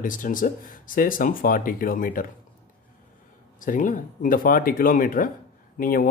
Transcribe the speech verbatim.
distance say some forty kilometer. சரிங்களா? இந்த forty kilometer நீங்க